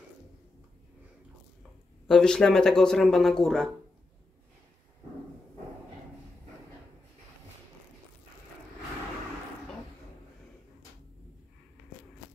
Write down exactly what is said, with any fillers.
To wyślemy tego zręba na górę.